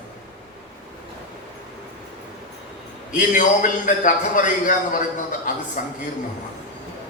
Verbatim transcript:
ഈ നോവലിന്റെ കഥ പറയുക എന്ന് പറയുന്നത് അതിസങ്കീർണമാണ്.